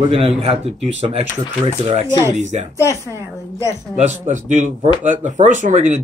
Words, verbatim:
We're gonna have to do some extracurricular activities yes, then. Definitely, definitely. Let's let's do the first one we're gonna